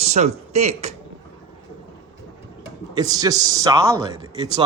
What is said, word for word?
so thick. It's just solid. It's like